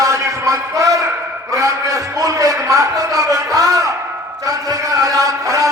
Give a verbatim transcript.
इस मंच पर और अपने स्कूल के एक मास्टर का बैठा चंद्रशेखर आजाद खड़ा